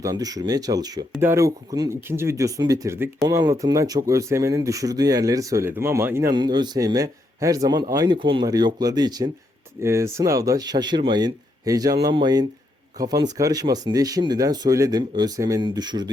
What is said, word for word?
düşürmeye çalışıyor. İdare hukukunun ikinci videosunu bitirdik. Son anlatımdan çok ÖSYM'nin düşürdüğü yerleri söyledim ama inanın ÖSYM her zaman aynı konuları yokladığı için e, sınavda şaşırmayın, heyecanlanmayın, kafanız karışmasın diye şimdiden söyledim ÖSYM'nin düşürdüğü